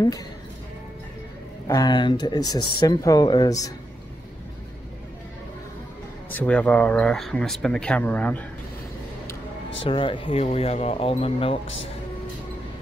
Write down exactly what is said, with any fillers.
And it's as simple as, so we have our, uh, I'm going to spin the camera around. So right here we have our almond milks.